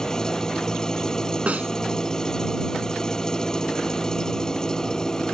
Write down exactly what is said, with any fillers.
(no speech)